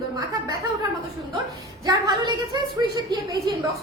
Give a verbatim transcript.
মাথা ব্যথা ওঠার মতো সুন্দর। যার ভালো লেগেছে স্ক্রিনশট দিয়ে পেজ ইনবক্স